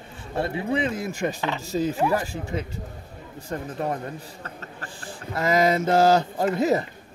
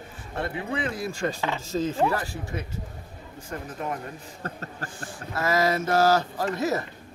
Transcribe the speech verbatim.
And it'd be really interesting to see if you'd actually picked the seven of diamonds. And uh, over here,